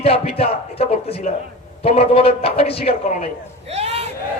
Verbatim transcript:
পিতা পিতা এটা বলতেছিলাম, তোমরা তোমাদের দাদাকে স্বীকার করো নাই।